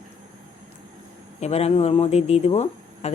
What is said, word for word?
এবার আমি ওর মধ্যে দিয়ে দেবো